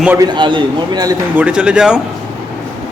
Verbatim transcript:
উমর বিন আলী উমর বিন আলী তুমি বোর্ডে চলে যাও।